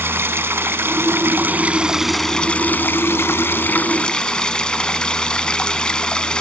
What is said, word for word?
(no speech)